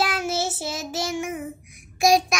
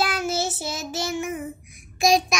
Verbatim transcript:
जाने से दिन करता